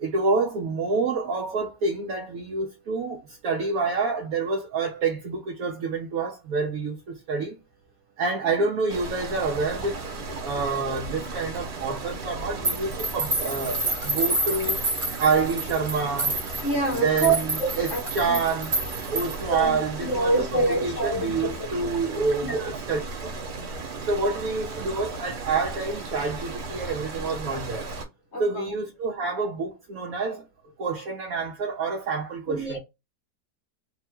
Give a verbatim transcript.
It was more of a thing that we used to study via. There was a textbook which was given to us where we used to study, and I don't know you guys are aware with uh, this kind of authors or not. We used to com- uh, go through R D. Sharma, Yeah, for then S. Chan, Oswal. This was the publication we used to uh, study. So what we used to do was at our time, ChatGPT and everything was not there. So we account. used to have a book known as question and answer or a sample Yeah, question.